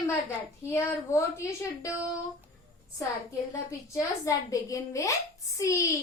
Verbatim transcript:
Remember that here what you should do? Circle the pictures that begin with C.